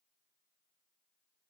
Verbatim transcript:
(no speech)